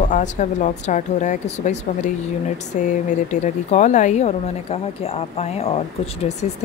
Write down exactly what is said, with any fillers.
तो आज का व्लॉग स्टार्ट हो रहा है कि सुबह सुबह मेरी यूनिट से मेरे टेलर की कॉल आई और उन्होंने कहा कि आप आएँ और कुछ ड्रेसेस थे